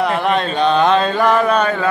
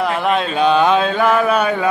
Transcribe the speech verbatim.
la la la la la.